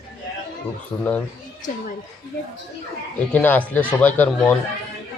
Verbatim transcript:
খুব সুন্দর। এখানে আসলে সবাইকার মন